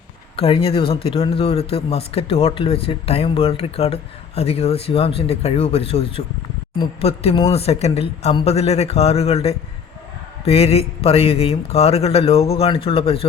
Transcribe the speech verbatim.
കഴിഞ്ഞ ദിവസം തിരുവനന്തപുരത്ത് മസ്കറ്റ് ഹോട്ടലിൽ വെച്ച് ടൈം വേൾഡ് റെക്കോർഡ് അധികൃതർ ശിവാംശിൻ്റെ കഴിവ് പരിശോധിച്ചു. മുപ്പത്തിമൂന്ന് സെക്കൻഡിൽ അമ്പതിലേറെ കാറുകളുടെ പേര് പറയുകയും കാറുകളുടെ ലോഗോ കാണിച്ചുള്ള പരിശോധന